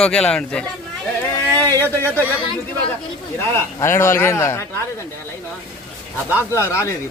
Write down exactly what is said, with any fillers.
ఒకేలా అంతే అలాంటి వాళ్ళకి ఏందా రాలేదు